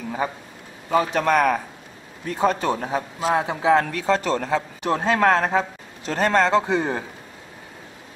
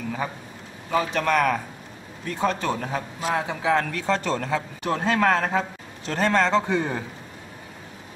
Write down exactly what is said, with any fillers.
นะครับเราจะมาวิเคราะห์โจทย์นะครับมาทำการวิเคราะห์โจทย์นะครับโจทย์ให้มานะครับโจทย์ให้มาก็คือ